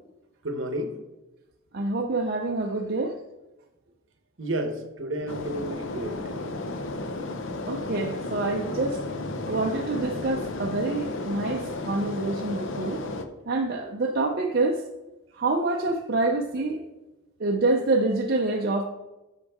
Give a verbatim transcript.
Good morning. I hope you're having a good day. Yes, today I'm doing good. Okay, so I just wanted to discuss a very nice conversation with you. And uh, the topic is how much of privacy uh, does the digital age of